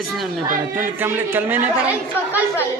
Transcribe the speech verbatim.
नहीं पढ़ा, तूने कल कल में नहीं पढ़ा?